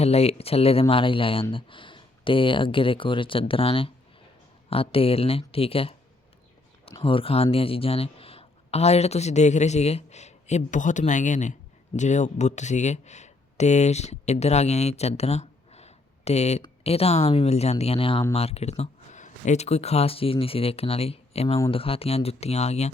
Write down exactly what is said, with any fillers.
ਛੱਲੇ ਛੱਲੇ ਦੇ ਮਾਰਾ ਹੀ ਲਾਇਆ ਜਾਂਦਾ। ਅਤੇ ਅੱਗੇ ਦੇਖੋ ਉਰੇ ਚਾਦਰਾਂ ਨੇ, ਆਹ ਤੇਲ ਨੇ, ਠੀਕ ਹੈ, ਹੋਰ ਖਾਣ ਦੀਆਂ ਚੀਜ਼ਾਂ ਨੇ। ਆਹ ਜਿਹੜੇ ਤੁਸੀਂ ਦੇਖ ਰਹੇ ਸੀਗੇ ਇਹ ਬਹੁਤ ਮਹਿੰਗੇ ਨੇ ਜਿਹੜੇ ਉਹ ਬੁੱਤ ਸੀਗੇ। ਅਤੇ ਇੱਧਰ ਆ ਗਈਆਂ ਜੀ ਚਾਦਰਾਂ, ਅਤੇ ਇਹ ਤਾਂ ਆਮ ਹੀ ਮਿਲ ਜਾਂਦੀਆਂ ਨੇ ਆਮ ਮਾਰਕੀਟ ਤੋਂ, ਇਹ 'ਚ ਕੋਈ ਖ਼ਾਸ ਚੀਜ਼ ਨਹੀਂ ਸੀ ਦੇਖਣ ਵਾਲੀ। ਇਹ ਮੈਂ ਊਂ ਦਿਖਾਤੀਆਂ। ਜੁੱਤੀਆਂ ਆ ਗਈਆਂ,